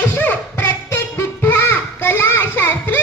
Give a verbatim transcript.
प्रत्येक विद्या कला शास्त्र